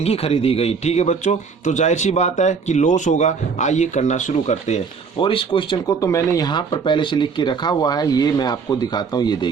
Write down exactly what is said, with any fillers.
महंगी खरीदी गई। ठीक है बच्चों, तो जाहिर सी बात है कि लॉस होगा। आइए करना शुरू करते हैं। और इस क्वेश्चन को तो मैंने यहाँ पर पहले से लिख के रखा हुआ है, ये मैं आपको दिखाता हूँ। ये देखिए